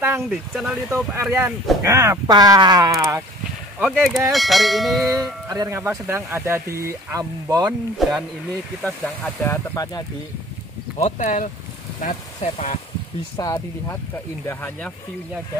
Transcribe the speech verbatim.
datang di channel YouTube Aryan Ngapak. Oke guys, hari ini Aryan Ngapak sedang ada di Ambon dan ini kita sedang ada tepatnya di Hotel Nat Sepa. Bisa dilihat keindahannya, view-nya guys.